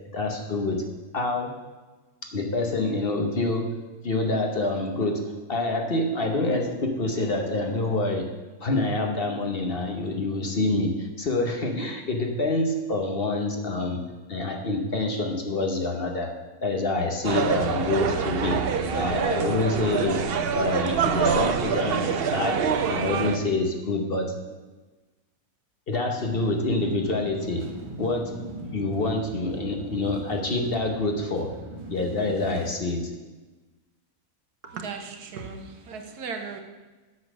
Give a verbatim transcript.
It has to do with how the person you know view view that um, growth. I, I think I don't as people say that uh, don't worry, when I have that money now you you will see me. So it depends on one's um, uh, intention towards the another. That is how I see um, growth to be. I, I wouldn't say um, it's something that is bad. I wouldn't say it's good, but it has to do with individuality. What you want to you know achieve that growth for. Yeah, that is how I see it. That's true. I totally agree.